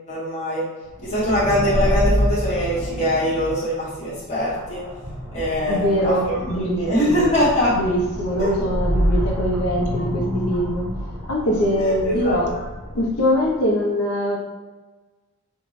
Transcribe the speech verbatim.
ormai è stata una grande, una grande fonte sono i miei amici gay, loro sono i massimi esperti. È vero, bellissimo, loro sono una biblioteca vivente di questi film, anche se dirò, ultimamente non,